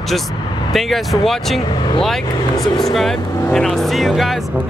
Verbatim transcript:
Just thank you guys for watching, like, subscribe, and I'll see you guys